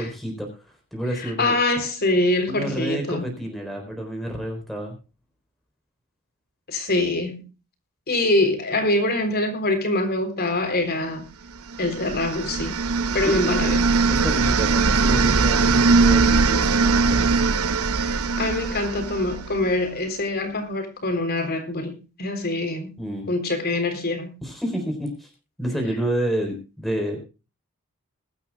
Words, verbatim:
el Hito. Tipo era así uno, Ay, sí, el uno re de Jorgito. copetín era, pero a mí me re gustaba. Sí. Y a mí, por ejemplo, el favor que más me gustaba era el Terrabusi, pero muy Málaga. El Terra, sí, el Terrabusi es buenísimo. A mí me encanta toma- comer ese alfajor con una Red Bull. Es así, Mm. un choque de energía. Desayuno de, de